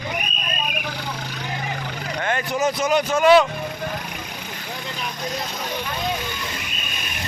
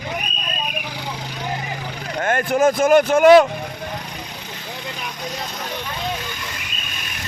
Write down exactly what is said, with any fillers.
এই চলো চলো চলো